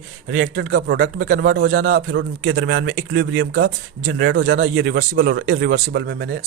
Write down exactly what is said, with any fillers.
Reactant का product में convert हो जाना, फिर उनके दरमियान में इक्विलिब्रियम का जनरेट हो जाना। ये रिवर्सिबल और इरिवर्सिबल में मैंने